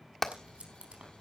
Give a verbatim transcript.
(no speech)